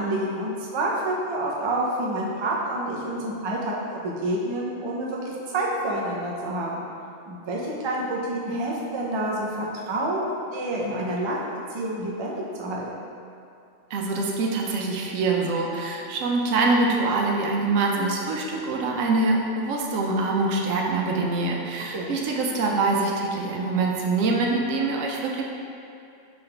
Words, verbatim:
anlegen. Und zwar fällt mir oft auf, wie mein Partner und ich uns im Alltag nur begegnen, ohne wirklich Zeit füreinander zu haben. Welche kleinen Routinen helfen denn da, so Vertrauen und Nähe in einer langen Beziehung lebendig zu halten? Also das geht tatsächlich vielen so. Schon kleine Rituale wie ein gemeinsames Frühstück oder eine bewusste Umarmung stärken aber die Nähe. Okay. Wichtig ist dabei, sich täglich einen Moment zu nehmen, in dem ihr euch wirklich